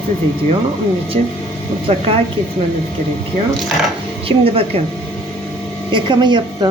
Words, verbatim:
ediyor. Onun için mutlaka kesmemiz gerekiyor. Şimdi bakın, yakamı yaptım.